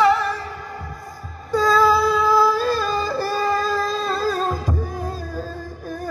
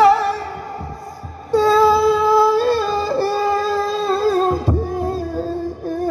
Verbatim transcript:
(no speech)